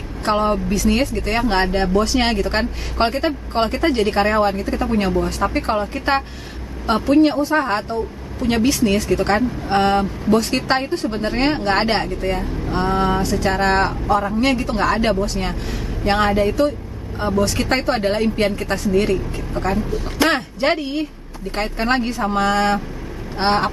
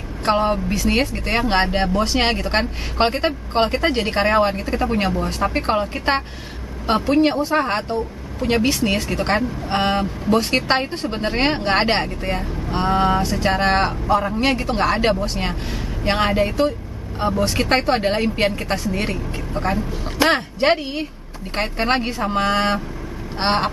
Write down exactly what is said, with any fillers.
kalau bisnis gitu ya nggak ada bosnya gitu kan. Kalau kita kalau kita jadi karyawan gitu kita punya bos. Tapi kalau kita uh, punya usaha atau punya bisnis gitu kan, uh, bos kita itu sebenarnya nggak ada gitu ya. Uh, secara orangnya gitu nggak ada bosnya. Yang ada itu uh, bos kita itu adalah impian kita sendiri gitu kan. Nah jadi dikaitkan lagi sama uh,